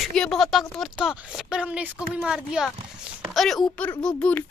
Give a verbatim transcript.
ये बहुत ताकतवर था पर हमने इसको भी मार दिया। अरे ऊपर वो बुल